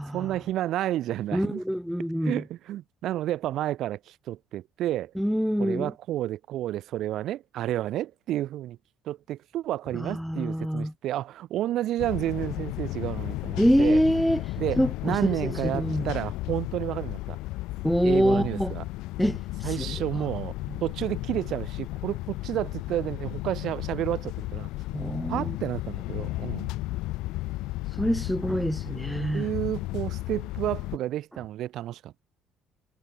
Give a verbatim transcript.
そんな暇ないじゃない。うんうんうん、なので、やっぱ前から聞き取ってって、うん、これはこうでこうで、それはね、あれはねっていうふうに聞き取っていくと分かりますっていう説明して、あ、同じじゃん、全然先生違うのにと思って、えー、で、何年かやったら本当に分かりました。英語のニュースが。最初もう途中で切れちゃうし、これこっちだって言ったらね、他しゃべり終わっちゃってるから、パッてなったんだけど、うん、それすごいですね。そういうこうステップアップができたので楽しかった。